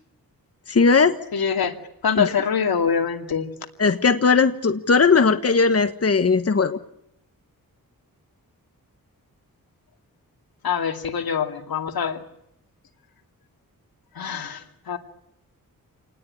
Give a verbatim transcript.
¿Sí ves? Y yo dije, cuando hace ruido, obviamente. Es que tú eres, tú, tú eres mejor que yo en este, en este juego. A ver, sigo yo, a ver, vamos a ver.